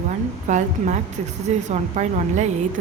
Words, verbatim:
one twelfth max sixty-six one point one ல eighth